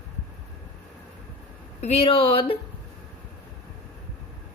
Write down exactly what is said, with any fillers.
विरोध